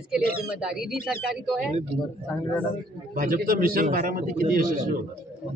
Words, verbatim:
इसके लिए जिम्मेदारी भी सरकारी तो है। भाजपचं मिशन बारामती किती यशस्वी होतं?